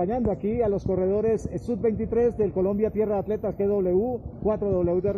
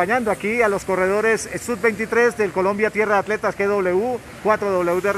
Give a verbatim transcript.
Acompañando aquí a los corredores sub veintitrés del Colombia Tierra de Atletas G W, cuatro W de